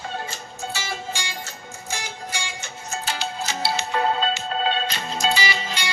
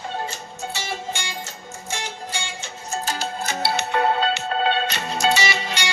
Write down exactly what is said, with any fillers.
(no speech)